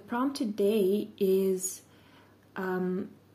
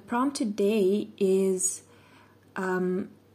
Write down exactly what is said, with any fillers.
prompt today is um,